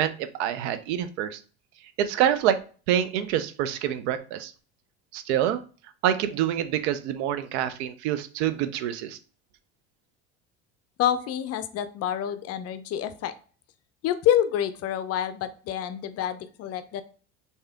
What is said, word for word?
if I had eaten first. It's kind of like paying interest for skipping breakfast. Still, I keep doing it because the morning caffeine feels too good to resist. Coffee has that borrowed energy effect. You feel great for a while, but then the body collects that